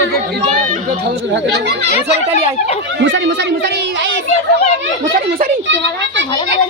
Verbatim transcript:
মুসারি মুসারি মুসারি মুসারি মুসারি